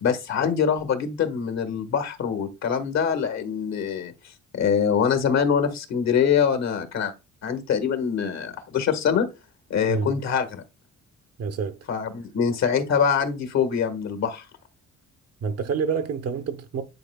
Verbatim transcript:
بس عندي رهبة جدا من البحر والكلام ده، لأن آه، وأنا زمان وأنا في اسكندرية وأنا كان عندي تقريبا آه، حداشر سنة، آه، مم. كنت هغرق. يا ساتر. فمن ساعتها بقى عندي فوبيا من البحر. ما انت خلي بالك، انت وانت بتتمط